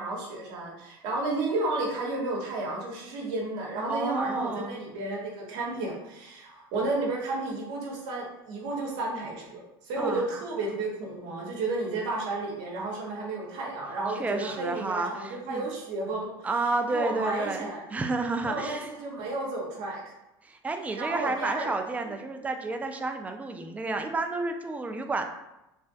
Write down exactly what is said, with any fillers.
然后雪山，然后那天越往里看越没有太阳，就是是阴的。然后那天晚上我在那里边那个 camping， 我在那里边 camping 一共就三一共就三台车，所以我就特别特别恐慌，就觉得你在大山里面，然后上面还没有太阳，然后就觉得还有点长，就怕有雪崩啊，对对对。我那次就没有走 track。哎，你这个还蛮少见的，就是在直接在山里面露营这个样，一般都是住旅馆。